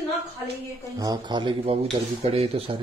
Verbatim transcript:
ना खा लेंगे कहीं। हाँ खा लेगी बाबू, इधर भी पड़े तो सारे।